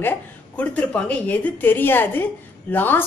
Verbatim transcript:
கொடுத்திருப்பாங்க. எது தெரியாது லாஸ்ட்